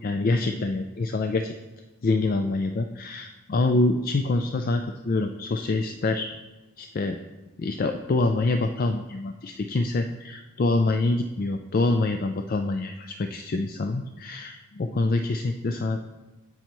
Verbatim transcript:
Yani gerçekten yani. İnsanlar gerçekten zengin Almanya'da. Ama bu Çin konusunda sana katılıyorum. Sosyalistler işte işte Doğu Almanya, Batı Almanya var. İşte kimse Doğu Almanya'ya gitmiyor. Doğu Almanya'dan Batı Almanya'ya kaçmak istiyor insanlar. O konuda kesinlikle sana